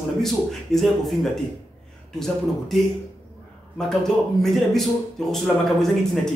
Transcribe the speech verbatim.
na biso ezali ko finga te toza pona côté makambo média na biso te ko sula makambo ezangi tina te